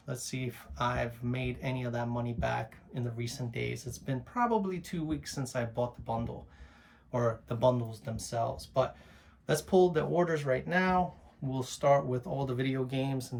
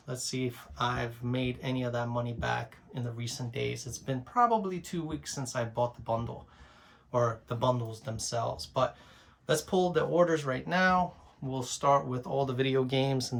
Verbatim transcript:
Let's see if I've made any of that money back in the recent days. It's been probably two weeks since I bought the bundle, or the bundles themselves. But let's pull the orders right now. We'll start with all the video games and